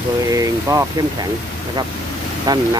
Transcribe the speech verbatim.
ตัวเองก็เข้มแข็งนะครับท่าน